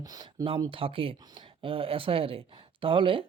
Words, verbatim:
নাম থাকে এসআইআরে, তাহলে